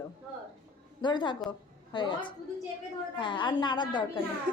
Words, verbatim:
ধরে থাকো, হয়ে গেছে। হ্যাঁ, আর নাড়ার দরকার নেই।